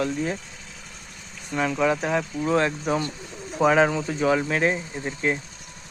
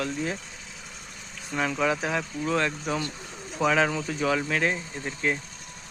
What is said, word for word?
জল দিয়ে স্নান করাতে হয়, পুরো একদম ফোয়ারার মতো জল মেরে এদেরকে